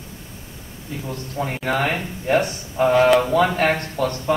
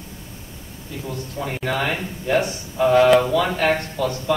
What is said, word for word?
equals twenty-nine, yes? Uh, one x plus five